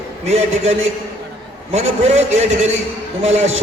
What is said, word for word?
मी या ठिकाणी मनपूर्वक या ठिकाणी तुम्हाला